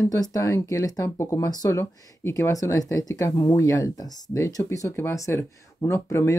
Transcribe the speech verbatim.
Está en que él está un poco más solo y que va a hacer unas estadísticas muy altas. De hecho, pienso que va a ser unos promedios